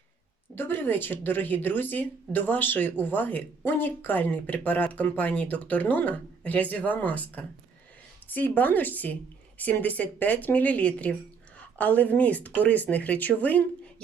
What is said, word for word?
Добрий вечір, дорогі друзі! До вашої уваги унікальний препарат компанії доктор Нуна «Грязьова маска». В цій баночці сімдесят п'ять мілілітрів, але вміст корисних речовин